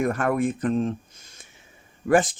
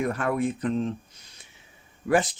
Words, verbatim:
how you can rescue